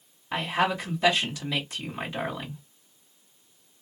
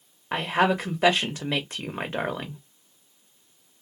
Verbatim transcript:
I have a confession to make to you, my darling.